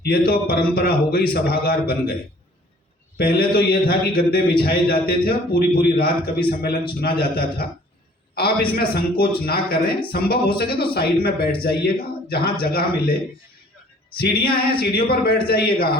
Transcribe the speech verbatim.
ये तो परंपरा हो गई, सभागार बन गए। पहले तो ये था कि गद्दे बिछाए जाते थे और पूरी पूरी रात कवि सम्मेलन सुना जाता था। आप इसमें संकोच ना करें, संभव हो सके तो साइड में बैठ जाइएगा, जहाँ जगह मिले। सीढ़ियाँ हैं, सीढ़ियों पर बैठ जाइएगा।